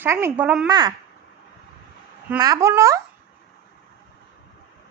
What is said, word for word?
শাকনিক বলো মা, মা বলো।